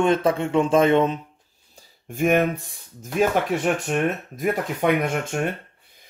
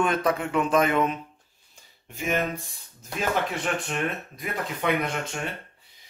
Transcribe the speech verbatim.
tak wyglądają, więc dwie takie rzeczy, dwie takie fajne rzeczy.